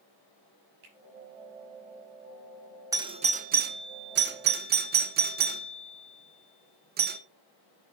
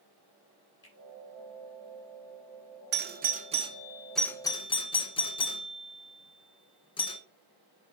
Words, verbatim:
(no speech)